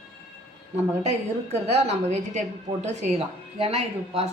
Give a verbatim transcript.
நம்மக்கிட்ட இருக்கிறத நம்ம வெஜிடபிள் போட்டு செய்யலாம். ஏன்னா இது பச